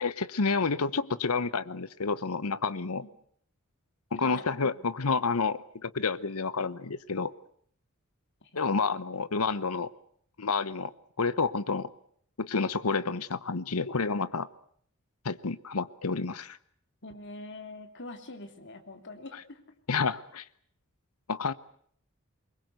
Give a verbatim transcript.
え、説明を見るとちょっと違うみたいなんですけど、その中身も。僕の下では、僕のあの、学では全然わからないんですけど、でもまあ、あの、ルマンドの周りも、これと本当の普通のチョコレートにした感じで、これがまた最近ハマっております。へえ、詳しいですね、本当に。いや、まあ、か